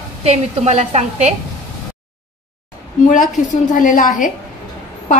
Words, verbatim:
ते मी तुम्हाला सांगते। मुळा खिसून झालेला आहे,